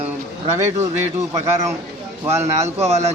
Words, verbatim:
private rate ప్రకారం వాళ్ళని ఆదుకోవాలని